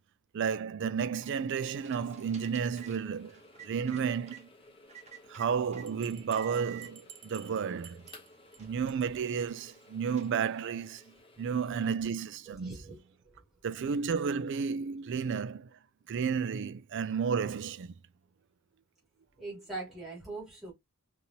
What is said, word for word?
Like the next generation of engineers will reinvent how we power the world. New materials, new batteries, new energy systems. The future will be cleaner, greenery, and more efficient. Exactly, I hope so.